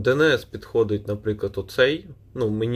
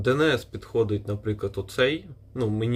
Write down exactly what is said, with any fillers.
ді ен ес підходить, наприклад, оцей. Ну, мені